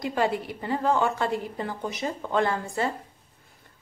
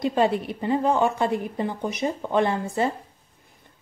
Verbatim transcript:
tepadagi ipini va orqadagi ipini qo'shib olamiz.